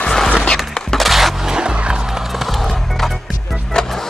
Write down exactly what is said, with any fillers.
(no speech)